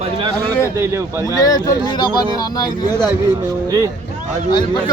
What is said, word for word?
పది మేకలు లేవు పది